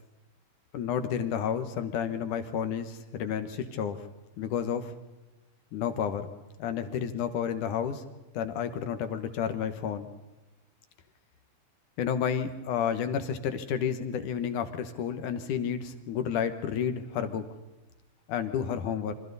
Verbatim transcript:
not there in the house. Sometime you know my phone is remain switch off because of no power. And if there is no power in the house, then I could not able to charge my phone. You know, my uh, younger sister studies in the evening after school, and she needs good light to read her book and do her homework.